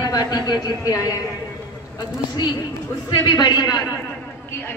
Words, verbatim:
Party के जीत के आए हैं। और दूसरी उससे भी बड़ी बात कि